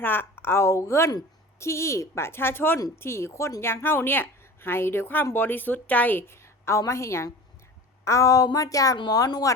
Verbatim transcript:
พระเอาเงินที่ประชาชนที่คนอย่างเฮาเนี่ยให้ด้วยความบริสุทธิ์ใจเอามาให้หยังเอามาจ้างหมอนวด